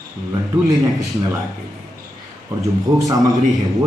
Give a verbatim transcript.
लड्डू ले जाएं कृष्ण लाला के लिए, और जो भोग सामग्री है वो